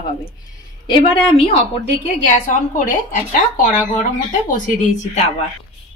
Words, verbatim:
হবে। এবারে আমি অপর দিকে গ্যাস অন করে একটা কড়া গরম হতে বসিয়ে দিয়েছি তাওয়া।